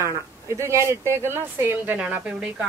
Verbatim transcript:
ആണ്. ഇത് ഞാൻ ഇട്ടേക്കുന്ന സെയിം തന്നെയാണ്. അപ്പൊ ഇവിടെ